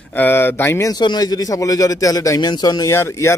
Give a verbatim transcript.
dimension wise যদি চাবলৈ যাওঁ তেতিয়াহ'লে ডাইমেনশ্যন ইয়াৰ ইয়াৰ